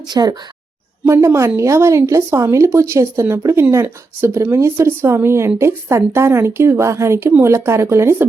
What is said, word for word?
వచ్చారు. మొన్న మా అన్నయ్య వాళ్ళ ఇంట్లో స్వామిలు పూజ చేస్తున్నప్పుడు విన్నాను, సుబ్రహ్మణ్యేశ్వర స్వామి అంటే సంతానానికి వివాహానికి మూలకారకులని